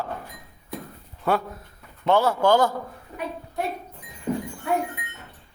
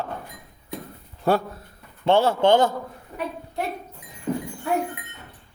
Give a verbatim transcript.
Ha? Bağla, bağla.